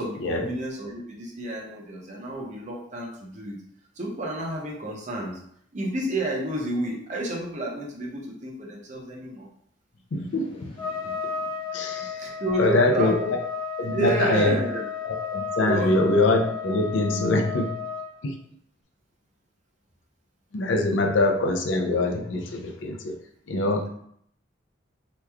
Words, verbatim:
of the Yani. convenience of maybe these A I models, they are now reluctant to do it. So people are now having concerns. If this A I goes away, are you sure people are going to be able to think for themselves anymore? So So, that uh, is that I yeah, am concerned. We, we all looking so that's a matter of concern we all need to look into. You know,